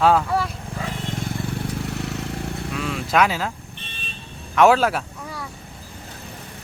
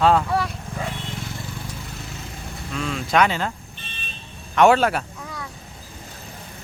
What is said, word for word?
हा हम्म छान आहे ना, आवडला का?